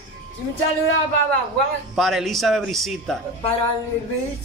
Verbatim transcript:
Si me sale una para abajo. Para Elizabeth Brisita. Para Elizabeth.